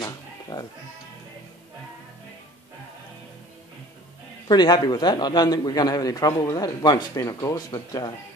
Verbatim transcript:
Pretty happy with that. I don't think we're going to have any trouble with that. It won't spin, of course, but uh,